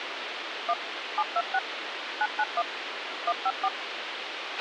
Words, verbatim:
(no speech)